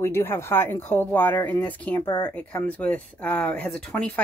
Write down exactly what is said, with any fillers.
We do have hot and cold water in this camper. It comes with, uh, it has a twenty-five